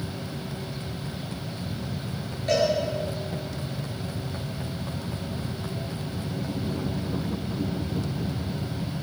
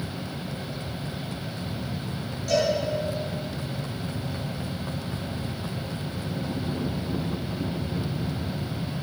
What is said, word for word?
(no speech)